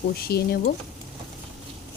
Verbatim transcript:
কষিয়ে নেব।